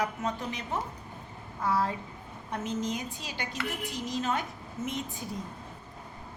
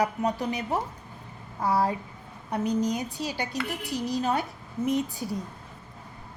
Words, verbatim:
Cup মতো নেব। আর আমি নিয়েছি, এটা কিন্তু চিনি নয়, মিছরি।